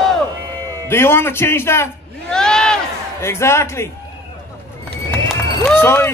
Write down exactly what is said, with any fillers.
Do you want to change that? Yes! Exactly. So